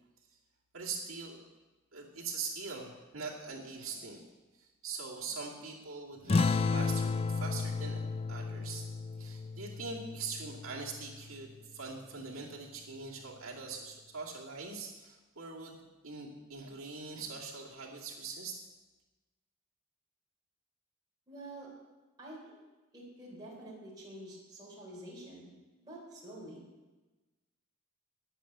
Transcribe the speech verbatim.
But it's still, uh, it's a skill, not an instinct. So some people would learn faster faster than others. Do you think extreme honesty could fun- fundamentally change how adults socialize, or would in- ingrained social habits resist? Well, I think it could definitely change socialization, but slowly.